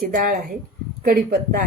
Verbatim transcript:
ची डाळ आहे, कढीपत्ता